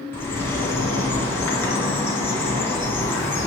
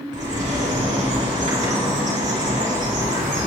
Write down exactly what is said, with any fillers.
(no speech)